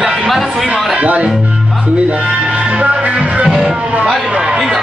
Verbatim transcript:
La firmada subimos ahora. Dale, subila. Vale, listo.